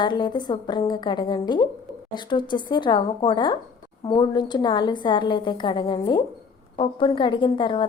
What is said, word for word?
సార్లు అయితే శుభ్రంగా కడగండి. నెక్స్ట్ వచ్చేసి రవ్వ కూడా మూడు నుంచి నాలుగు సార్లు అయితే కడగండి. పప్పును కడిగిన తర్వాత